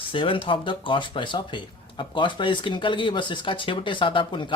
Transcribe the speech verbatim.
Seventh of the cost price of ए। अब cost price की निकल गई, बस इसका छह बटे सात आपको निकाल